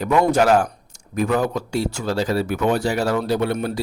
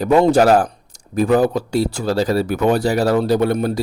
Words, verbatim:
এবং যারা বিবাহ করতে ইচ্ছুক তাদের ক্ষেত্রে বিবাহ জায়গা দারুণ দেয় বলে